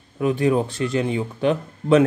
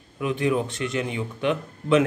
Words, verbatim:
रुधिर ऑक्सिजन युक्त बने।